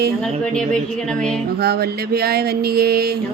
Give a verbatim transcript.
ഞങ്ങൾക്ക് വേണ്ടി അപേക്ഷിക്കണമേ. മഹാവല്ലഭയായ കന്യകേ,